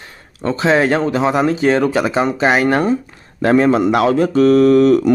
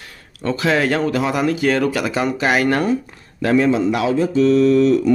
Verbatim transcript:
ok chẳng ưu tiên họ thanh ní chia rút chặt là con cài nắng để miền mình đau biết cứ